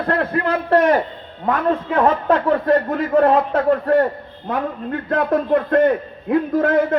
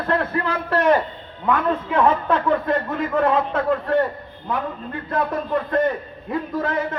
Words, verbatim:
সীমান্তে মানুষকে হত্যা করছে, গুলি করে হত্যা করছে, মানুষ নির্যাতন করছে, হিন্দুরা